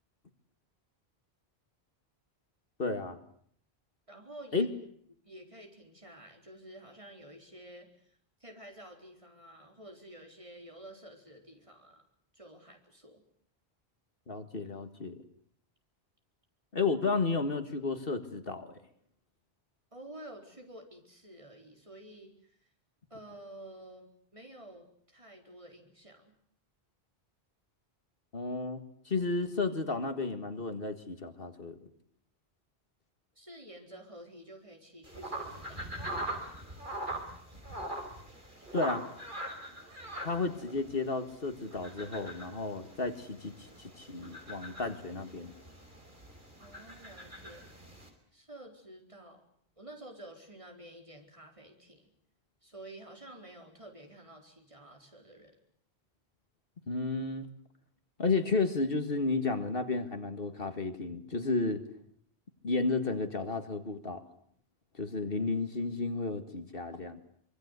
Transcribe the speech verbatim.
对啊，然后也诶，也可以停下来，就是好像有一些可以拍照的地方啊，或者是有一些游乐设施的地方啊，就还不错。了解了解。诶，我不知道你有没有去过社子岛，诶。哦，我有去过一次而已，所以呃没有太多的印象。哦，其实社子岛那边也蛮多人在骑脚踏车的。是沿着河堤就可以骑车子岛吗？对啊，他会直接接到社子岛之后，然后再骑骑骑骑骑往淡水那边。哦，了解。社子岛，我那时候只有去那边一间咖啡厅，所以好像没有特别看到骑脚踏车的人。嗯，而且确实就是你讲的那边还蛮多咖啡厅，就是沿着整个脚踏车步道，就是零零星星会有几家这样。